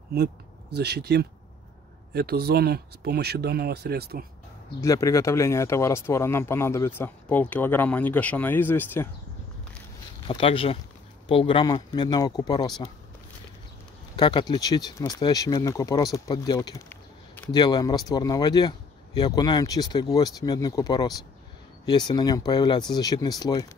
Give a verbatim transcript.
мы защитим эту зону с помощью данного средства. Для приготовления этого раствора нам понадобится полкилограмма негашенной извести, а также полграмма медного купороса. Как отличить настоящий медный купорос от подделки? Делаем раствор на воде и окунаем чистый гвоздь в медный купорос. Если на нем появляется защитный слой